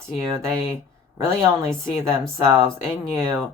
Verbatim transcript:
you. They really only see themselves in you